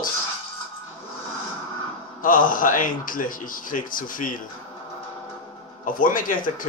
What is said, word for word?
Ah, endlich, ich krieg zu viel. Obwohl mir direkt der